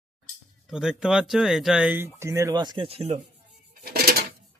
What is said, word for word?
তো দেখতে পাচ্ছ এটা এই টিনের বাস্কে ছিল,